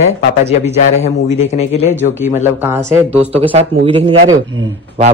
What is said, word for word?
पापा जी अभी जा रहे हैं मूवी देखने के लिए, जो कि मतलब कहाँ से दोस्तों के साथ मूवी देखने जा रहे हो? वाह